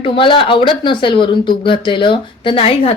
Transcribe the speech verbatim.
तुम्हाला आवडत नसेल वरून तूप घातलेलं तर नाही घात